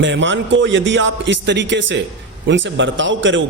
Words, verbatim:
मेहमान को यदि आप इस तरीके से उनसे बर्ताव करो